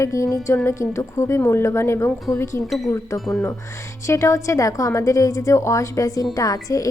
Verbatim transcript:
গৃহিণীর জন্য কিন্তু খুবই মূল্যবান এবং খুবই কিন্তু গুরুত্বপূর্ণ। সেটা হচ্ছে দেখো আমাদের এই যে যে ওয়াশ বেসিনটা আছে